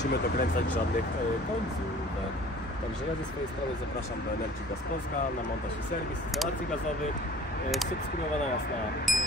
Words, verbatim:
Musimy dokręcać żadnych końców, tak? Także ja ze swojej strony zapraszam do Energy Gaz Polska na montaż i serwis instalacji gazowych. Subskrybowana jasna.